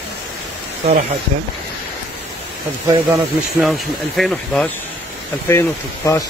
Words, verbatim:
صراحة هذه الفيضانات ما شفناهمش من ألفين وحداش ألفين وثلاثطاش